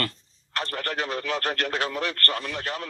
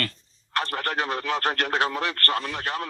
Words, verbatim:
حسب احتياجنا مثلا جي عندك المريض تسمع منه كامل